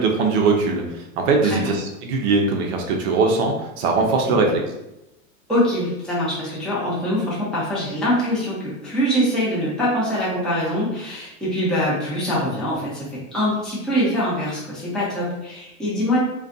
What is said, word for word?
de prendre du recul. En fait, des D'accord. exercices réguliers, comme écrire ce que tu ressens, ça renforce le réflexe. OK, ça marche parce que tu vois, entre nous, franchement, parfois, j'ai l'impression que plus j'essaye de ne pas penser à la comparaison et puis, bah, plus ça revient, en fait. Ça fait un petit peu l'effet inverse, quoi. C'est pas top et dis-moi